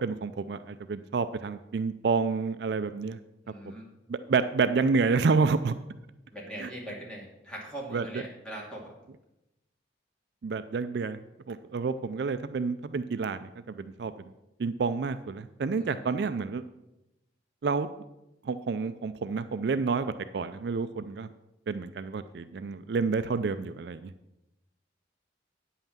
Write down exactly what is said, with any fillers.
เป็นของผมอะอาจจะเป็นชอบไปทางปิงปอง อะไรแบบเนี้ยครัอืบผม ม แบด แบด แบดยังเหนื่อยเลยครับผม แบดเนี่ยพี่ แบดก็เหนื่อย หักข้อมืแบด อเแนบี่ย ย เวลาตบอะ แบดยังเหนื่อย ผม สำหรับผมก็เลยถ้าเป็น ถ้าเป็นกีฬาเนี่ยก็จะเป็น ชอบเป็นปิงปองมากสุดแล้ว แต่เนื่องจากตอนเนี้ยเหมือน เรา ของ ของ ของผมนะ ผมเล่นน้อยกว่าแต่ก่อนนะ ไม่รู้คุณก็เป็นเหมือนกันหรือเปล่า หรือยังเล่นได้เท่าเดิมอยู่ อะไรอย่างงี้?